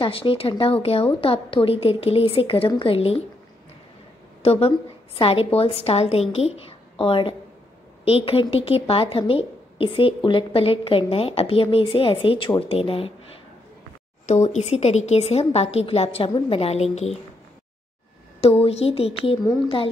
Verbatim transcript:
चाशनी ठंडा हो गया हो तो आप थोड़ी देर के लिए इसे गर्म कर लें। तो अब हम सारे बॉल्स डाल देंगे और एक घंटे के बाद हमें इसे उलट पलट करना है। अभी हमें इसे ऐसे ही छोड़ देना है। तो इसी तरीके से हम बाकी गुलाब जामुन बना लेंगे। तो ये देखिए मूंग दाल